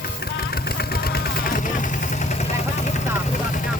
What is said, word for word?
แต่เขาติดต่อพี่บอลพี่น้อง